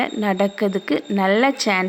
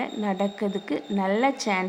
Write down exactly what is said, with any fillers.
நடக்கிறதுக்கு நல்ல சான்ஸ்